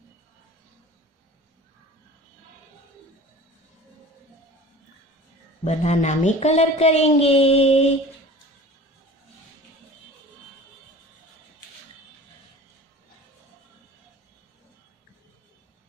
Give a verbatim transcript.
बनाना में कलर करेंगे।